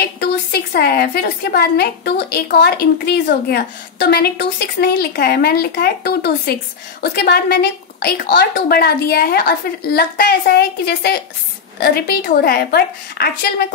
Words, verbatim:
एक to six आया है, फिर उसके बाद में टू एक और इंक्रीज हो गया, तो मैंने टू सिक्स नहीं लिखा है, मैंने लिखा है टू टू सिक्स। उसके बाद मैंने एक और टू बढ़ा दिया है और फिर लगता ऐसा है कि जैसे रिपीट हो रहा है, बट एक्चुअल में